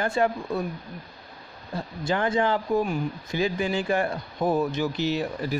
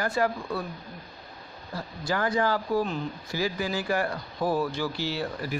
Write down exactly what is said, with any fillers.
यहाँ से आप जहाँ जहाँ आपको फ्लैट देने का हो, जो कि